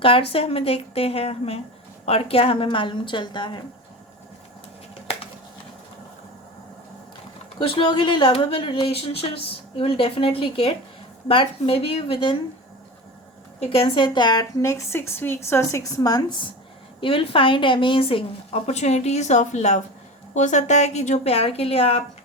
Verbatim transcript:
Card से हमें देखते हैं हमें और क्या हमें मालूम चलता है। कुछ लोगों के लिए lovable relationships you will definitely get, but may be with in you can say that next six weeks or six months you will find amazing opportunities of love। हो सकता है कि जो प्यार के लिए आप